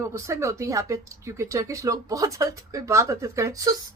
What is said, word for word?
वो गुस्से में होती है यहाँ पे, क्योंकि टर्किश लोग बहुत ज्यादा कोई बात होती है तो सुस